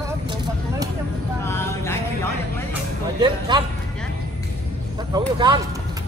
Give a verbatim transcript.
Rồi tiếp canh. Thách thủ vô canh.